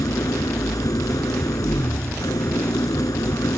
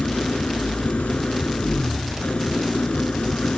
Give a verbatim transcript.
(no speech)